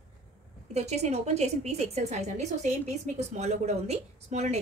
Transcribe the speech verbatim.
ఇది వచ్చేసి నేను ఓపెన్ చేసిన పీస్ ఎక్సెల్ సైజ్ అండి. సో సేమ్ పీస్ మీకు స్మాల్లో కూడా ఉంది. Small and